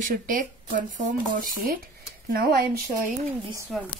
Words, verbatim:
You should take one foam board sheet. Now I am showing this one.